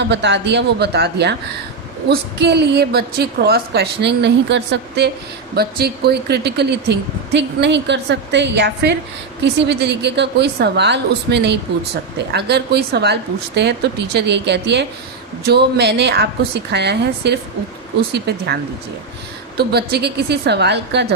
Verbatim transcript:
बता दिया वो बता दिया, उसके लिए बच्चे क्रॉस क्वेश्चनिंग नहीं कर सकते, बच्चे कोई क्रिटिकली थिंक थिंक नहीं कर सकते, या फिर किसी भी तरीके का कोई सवाल उसमें नहीं पूछ सकते। अगर कोई सवाल पूछते हैं तो टीचर यही कहती है जो मैंने आपको सिखाया है सिर्फ उसी पे ध्यान दीजिए। तो बच्चे के किसी सवाल का